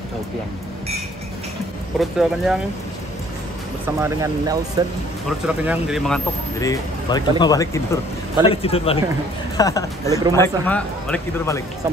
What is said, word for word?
Copian. Perut sudah kenyang bersama dengan Nelson. Perut sudah kenyang jadi mengantuk, jadi balik, balik. Rumah balik tidur. Balik tidur balik. Balik rumah balik sama balik tidur balik. Sama